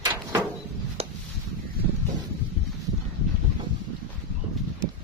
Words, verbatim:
(no speech)